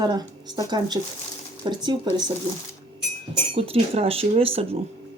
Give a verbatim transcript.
Зараз стаканчик перців пересаджу, котрі краще висаджу.